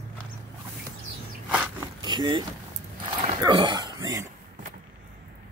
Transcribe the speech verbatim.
Okay. Oh, man.